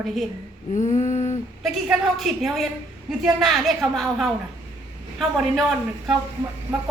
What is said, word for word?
ได้เห็นอืมตะกี้คันเฮาคิดเนี่ยเฮาเห็นอยู่เที่ยงหน้าเนี่ยเขามาเอาเฮาน่ะเฮาบ่ได้นอนเขามา